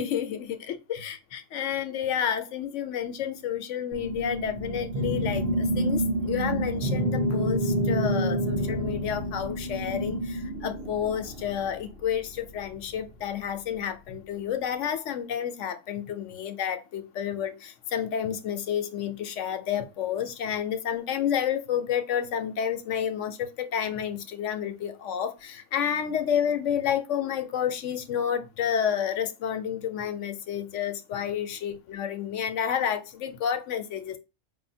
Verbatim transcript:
And yeah, since you mentioned social media, definitely, like, since you have mentioned the post uh, social media of how sharing a post uh, equates to friendship, that hasn't happened to you. That has sometimes happened to me, that people would sometimes message me to share their post, and sometimes I will forget, or sometimes my most of the time my Instagram will be off, and they will be like, oh my god, she's not uh, responding to my messages, why is she ignoring me? And I have actually got messages